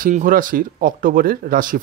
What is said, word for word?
সিংহ রাশির অক্টোবরের রাশি।